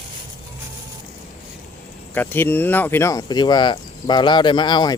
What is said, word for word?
กระถินเนาะพี่น้องที่ว่าบ่าวลาวได้มาเอาให้